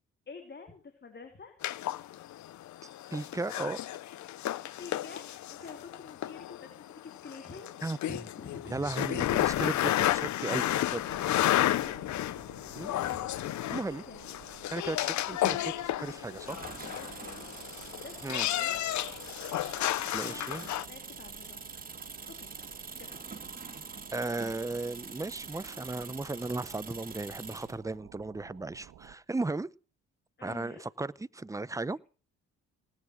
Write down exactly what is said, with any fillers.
ايه ده؟ انت في مدرسة؟ Speaker or speak. يا لهوي مشكلة صوتي قلبي. المهم أنا كده اكتشفت إن أنا صوتي سكري في حاجة صح؟ امم آه ماشي موافق. انا انا موافق ان انا العب في عدد عمري، يعني بحب الخطر دايما طول عمري بحب اعيشه. المهم آه فكرتي في دماغك حاجه؟